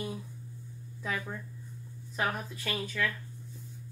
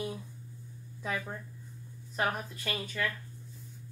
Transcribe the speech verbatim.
diaper, so I don't have to change her.